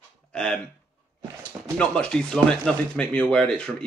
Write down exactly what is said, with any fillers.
Um, not much detail on it, nothing to make me aware that it's from